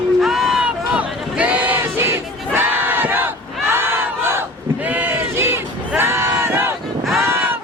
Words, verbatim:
Або біжіть за